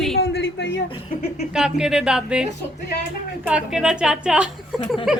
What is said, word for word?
ਕਾਕੇ ਦੇ ਦਾਦੇ, ਕਾਕੇ ਦਾ ਚਾਚਾ।